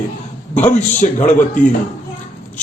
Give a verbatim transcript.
भविष्य घडवतील.